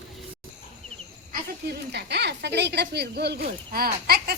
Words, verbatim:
असं फिरून टाका, सगळे इकडे फिर, गोल गोल. हा टाक टाक